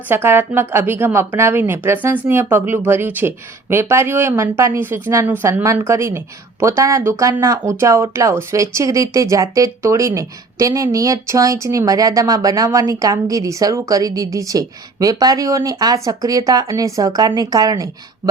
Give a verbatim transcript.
સકારાત્મક અભિગમ અપનાવીને પ્રશંસનીય પગલું ભર્યું છે. વેપારીઓએ મનપાની સૂચનાનું સન્માન કરીને પોતાના દુકાનના ઊંચા ઓટલાઓ સ્વૈચ્છિક રીતે જાતે જ તોડીને તેને નિયત છ ઇંચની મર્યાદામાં બનાવવાની કામગીરી શરૂ કરી દીધી છે. વેપારીઓની આ સક્રિયતા અને સહકારને કારણે